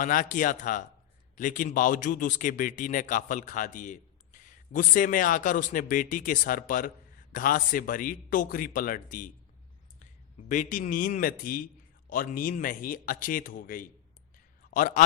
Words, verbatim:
मना किया था, लेकिन बावजूद उसके बेटी ने काफल खा दिए। गुस्से में आकर उसने बेटी के सर पर घास से भरी टोकरी पलट दी। बेटी नींद में थी और नींद में ही अचेत हो गई और